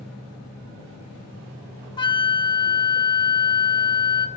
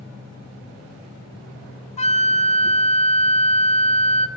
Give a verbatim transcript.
(no speech)